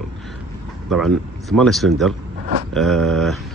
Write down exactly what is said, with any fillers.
طبعا ثمانية سلندر. آه